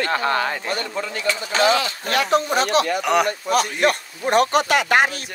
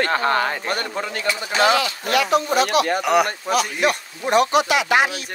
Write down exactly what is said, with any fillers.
Buat foto ni kalau tak kena. Ya tong budak ko. Budak ko tak dari